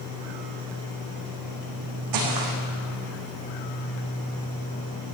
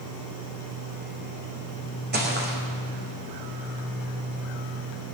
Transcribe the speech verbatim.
(no speech)